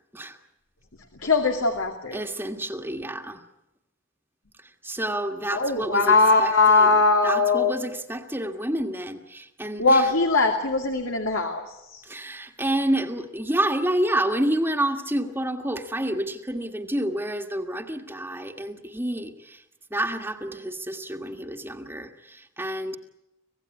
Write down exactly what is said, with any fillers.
Killed herself after. Essentially, yeah. So that's oh, what was wow. expected. That's what was expected of women then. And well, he left. He wasn't even in the house. And yeah, yeah, yeah. When he went off to quote unquote fight, which he couldn't even do, whereas the rugged guy, and he, that had happened to his sister when he was younger. And